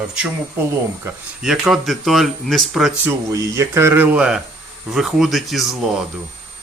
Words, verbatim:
В чому поломка? Яка деталь не спрацьовує, яке реле виходить із ладу?